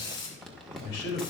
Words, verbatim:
I should have